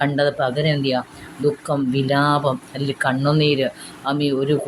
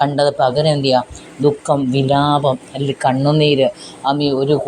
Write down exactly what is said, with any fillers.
കണ്ടത്. പകരം എന്ത് ചെയ്യുക? ദുഃഖം, വിലാപം, അല്ലെങ്കിൽ കണ്ണുനീര്, ആമീൻ ഒരു